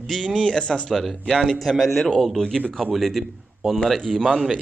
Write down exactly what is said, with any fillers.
dini esasları yani temelleri olduğu gibi kabul edip onlara iman ve